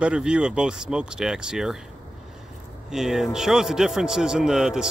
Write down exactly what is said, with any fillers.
better view of both smokestacks here, and shows the differences in the, the